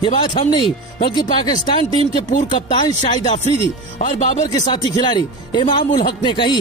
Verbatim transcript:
ये बात हम नहीं बल्कि पाकिस्तान टीम के पूर्व कप्तान शाहिद अफरीदी और बाबर के साथी खिलाड़ी इमाम उल हक ने कही।